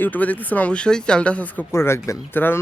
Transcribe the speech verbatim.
ইউটিউবে দেখতেছেন অবশ্যই চ্যানেলটা সাবস্ক্রাইব করে রাখবেন। যারা